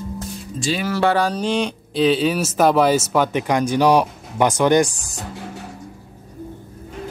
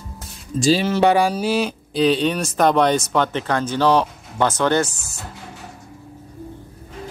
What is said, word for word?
ジンバランにインスタ映えスパって感じの場所です。